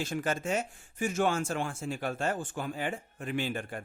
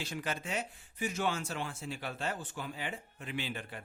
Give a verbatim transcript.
करते हैं, फिर जो आंसर वहां से निकलता है उसको हम ऐड रिमाइंडर करते हैं।